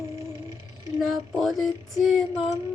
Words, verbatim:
La podețe, mam